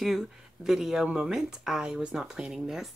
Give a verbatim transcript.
to video moment. I was not planning this.